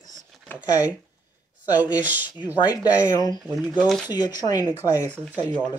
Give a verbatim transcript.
Okay? So, it's, you write down, when you go to your training class, I'll tell you all,